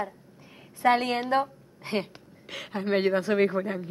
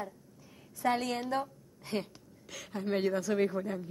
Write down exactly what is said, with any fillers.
Saliendo, me ayuda a subir Julián.